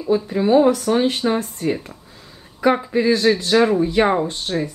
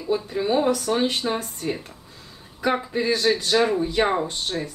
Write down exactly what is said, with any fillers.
от прямого солнечного света. Как пережить жару, я уже